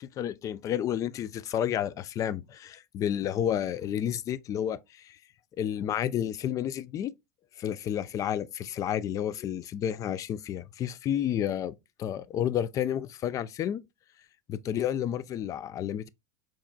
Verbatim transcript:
في طريقتين. الطريقه الاولى ان انت تتفرجي على الافلام باللي هو الريليز ديت، اللي هو الميعاد اللي الفيلم نزل بيه في في في العالم، في في العادي اللي هو في في الدنيا اللي احنا عايشين فيها. في في اوردر تاني ممكن تتفرجي على الفيلم بالطريقه اللي مارفل علمتها